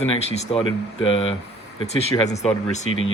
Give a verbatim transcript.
Hasn't actually started, uh, the tissue hasn't started receding yet.